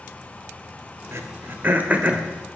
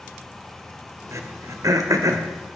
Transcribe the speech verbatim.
(no speech)